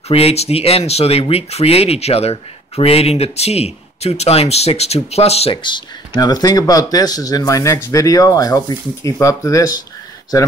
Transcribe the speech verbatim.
creates the N, so they recreate each other, creating the T. two times six, two plus six. Now the thing about this is in my next video, I hope you can keep up to this,